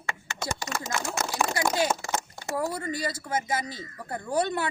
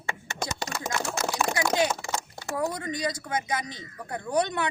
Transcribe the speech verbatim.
చెప్పుకుంటున్నాను. ఎందుకంటే కోవూరు నియోజకవర్గాన్ని ఒక రోల్ మోడల్